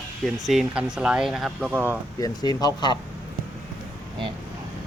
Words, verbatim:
เปลี่ยนซีนคันสไลด์นะครับแล้วก็เปลี่ยนซีนเผาขับนี่